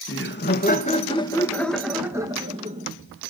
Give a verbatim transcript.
(no speech)